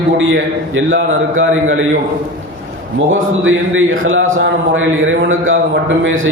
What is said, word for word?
கூடிய எல்லா நற்காரியங்களையும் முகஸ்துதியின்றி இஹ்லாஸான முறையில் இறைவனுக்காக மட்டுமே